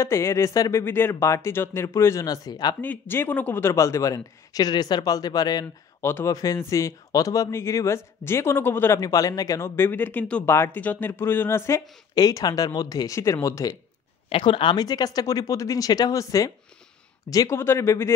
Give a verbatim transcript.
সাথে রেসার বেবিদের বাড়তি যত্নের প্রয়োজন আছে। আপনি যে কোনো কবুতর পালতে পারেন, সেটা রেসার পালতে পারেন অথবা ফেন্সি অথবা আপনি গিরিবাজ, যে কোনো কবুতর আপনি পালেন না কেন, বেবিদের কিন্তু বাড়তি যত্নের প্রয়োজন আছে এই ঠান্ডার মধ্যে, শীতের মধ্যে। এখন আমি যে কাজটা করি প্রতিদিন সেটা হচ্ছে, যে কবুতরের বেবিদের